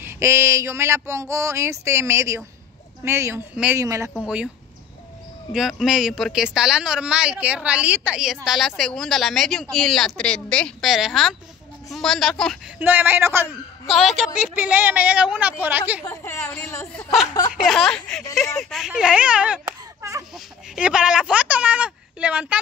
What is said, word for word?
Eh, yo me la pongo este medio. Medio, medio me las pongo yo. Yo medio, porque está la normal, que es ralita, y está la segunda, la medium, y la tres D. Pero, ajá. Voy a andar con... No me imagino con... Cada vez que pispilea me llega una por aquí. Abrir los ojos. Y, y, ahí, y para la foto, mamá, levantando.